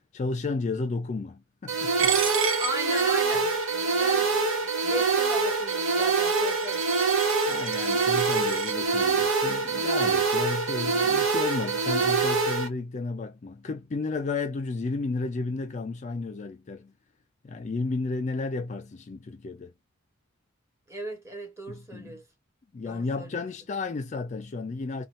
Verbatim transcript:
Çalışan cihaza dokunma. Aynen öyle. Sen arkadaşların dediklerine bakma. kırk bin lira gayet ucuz. yirmi bin lira cebinde kalmış aynı özellikler. Yani yirmi bin liraya neler yaparsın şimdi Türkiye'de? Evet evet doğru söylüyorsun. Yani doğru yapacağın iş de aynı zaten şu anda. Yine